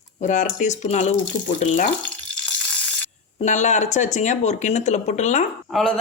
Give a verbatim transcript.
ஒரு அரை டீஸ்பூன் அளவு உப்பு போட்டுடலாம். நல்லா அரைச்சாச்சுங்க. இப்போ ஒரு கிண்ணத்தில் போட்டுடலாம். அவ்வளோதான்.